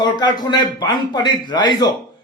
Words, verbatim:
চৰকাৰখনে বানপানীত ৰাইজক